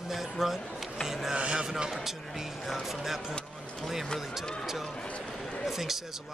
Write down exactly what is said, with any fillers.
that run and uh, have an opportunity uh, from that point on to play him really toe to toe, I think says a lot.